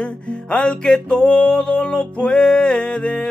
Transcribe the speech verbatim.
al que todo lo puede